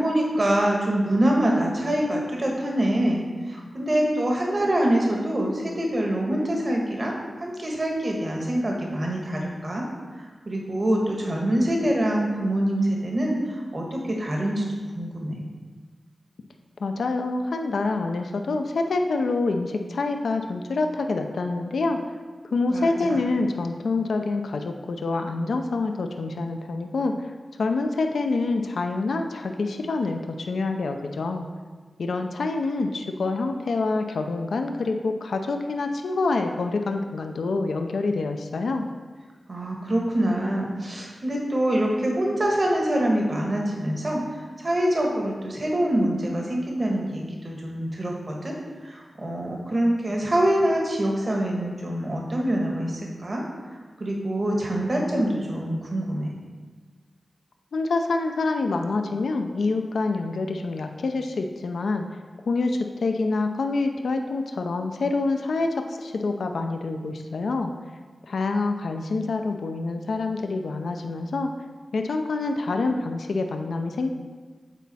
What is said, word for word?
보니까 좀 문화마다 차이가 뚜렷하네. 근데 또 한 나라 안에서도 세대별로 혼자 살기랑 함께 살기에 대한 생각이 많이 다를까? 그리고 또 젊은 세대랑 부모님 세대는 어떻게 다른지도 궁금해. 맞아요. 한 나라 안에서도 세대별로 인식 차이가 좀 뚜렷하게 나타나는데요. 부모 맞아. 세대는 전통적인 가족 구조와 안정성을 더 중시하는 편이고, 젊은 세대는 자유나 자기 실현을 더 중요하게 여기죠. 이런 차이는 주거 형태와 결혼관, 그리고 가족이나 친구와의 거리감 등과도 연결이 되어 있어요. 아, 그렇구나. 근데 또 이렇게 혼자 사는 사람이 많아지면서 사회적으로 또 새로운 문제가 생긴다는 얘기도 좀 들었거든. 어, 그렇게 사회나 지역 사회는 좀 어떤 변화가 있을까? 그리고 장단점도 좀 궁금해. 혼자 사는 사람이 많아지면 이웃 간 연결이 좀 약해질 수 있지만, 공유주택이나 커뮤니티 활동처럼 새로운 사회적 시도가 많이 늘고 있어요. 다양한 관심사로 모이는 사람들이 많아지면서 예전과는 다른 방식의 만남이 생깁니다.